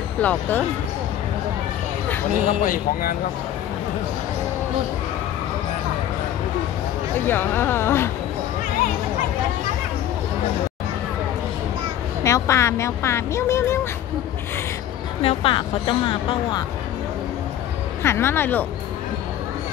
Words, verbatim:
หล่อเกินวันนี้ครับไปของงานครับนุ่นไอ้หยาแมวป่าแมวป่าเมี้ยวเมี้ยวเมี้ยวแมวป่าเขาจะมาเปล่าวะหันมาหน่อยลูก